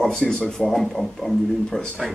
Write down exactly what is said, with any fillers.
I've seen so far, I'm, I'm, I'm really impressed. Thank